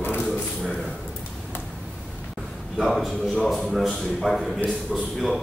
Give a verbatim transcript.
Da, pa će nažalost našli i bakira mjesta koja su bila